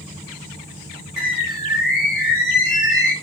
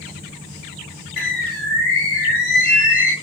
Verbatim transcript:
(no speech)